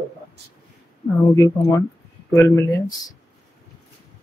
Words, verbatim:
I will give command twelve millions.